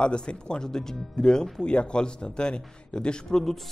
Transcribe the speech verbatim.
sempre com a ajuda de grampo e a cola instantânea, eu deixo o produto